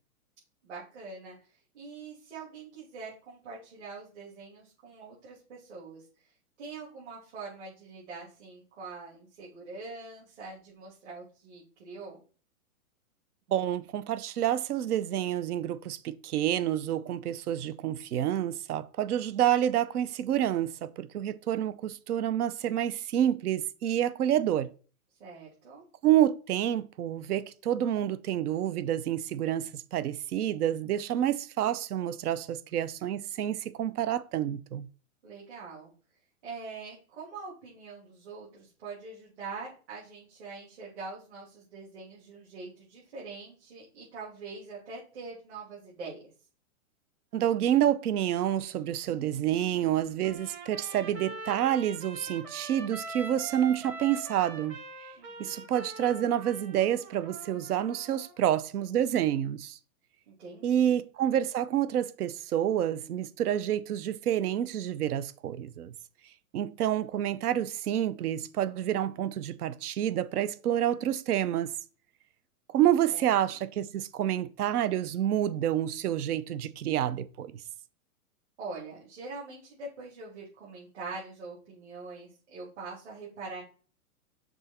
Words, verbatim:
Bacana. E se alguém quiser compartilhar os desenhos com outras pessoas, tem alguma forma de lidar assim com a insegurança, de mostrar o que criou? Bom, compartilhar seus desenhos em grupos pequenos ou com pessoas de confiança pode ajudar a lidar com a insegurança, porque o retorno costuma ser mais simples e acolhedor. Certo? Com o tempo, ver que todo mundo tem dúvidas e inseguranças parecidas deixa mais fácil mostrar suas criações sem se comparar tanto. Legal. É, como a opinião dos outros pode ajudar a gente a enxergar os nossos desenhos de um jeito diferente e talvez até ter novas ideias? Quando alguém dá opinião sobre o seu desenho, às vezes percebe detalhes ou sentidos que você não tinha pensado. Isso Hum, pode trazer novas ideias para você usar nos seus próximos desenhos. entendi. E conversar com outras pessoas mistura jeitos diferentes de ver as coisas. Então, um comentário simples pode virar um ponto de partida para explorar outros temas. Como você Certo. acha que esses comentários mudam o seu jeito de criar depois? Olha, geralmente depois de ouvir comentários ou opiniões, eu passo a reparar